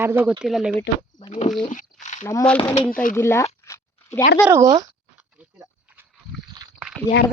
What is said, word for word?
ಯಾರ್ದೋ ಗೊತ್ತಿಲ್ಲ ಲೆವಿಟು ಬಂದಿದ್ದೀವಿ. ನಮ್ಮ ಹೊಲದಲ್ಲಿ ಇಂಥ ಇದಿಲ್ಲ. ಇದು ಯಾರ್ದಾರೋಗು? ಇದು ಯಾರ್ದ?